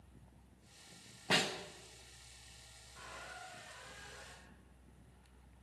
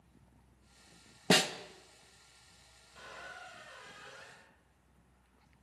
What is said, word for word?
(no speech)